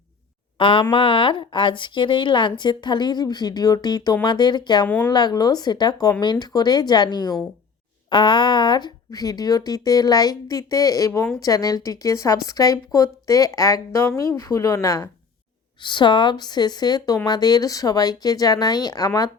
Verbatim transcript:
আমার আজকের এই লাঞ্চের থালির ভিডিওটি তোমাদের কেমন লাগলো সেটা কমেন্ট করে জানিও। আর ভিডিওটিতে লাইক দিতে এবং চ্যানেলটিকে সাবস্ক্রাইব করতে একদমই ভুলো না। সব শেষে তোমাদের সবাইকে জানাই আমার